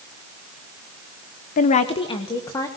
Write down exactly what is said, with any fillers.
When Raggedy Andy caught